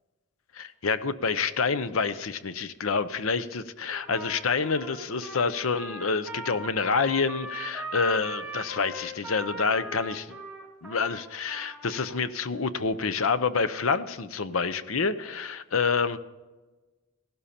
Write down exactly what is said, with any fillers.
Ja gut, bei Steinen weiß ich nicht. Ich glaube, vielleicht ist, also Steine, das ist da schon, äh, es gibt ja auch Mineralien, äh, das weiß ich nicht. Also da kann ich, also, das ist mir zu utopisch. Aber bei Pflanzen zum Beispiel, ähm,